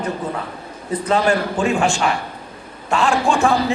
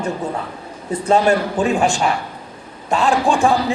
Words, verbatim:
যোগ্য না ইসলামের পরিভাষা তার কথা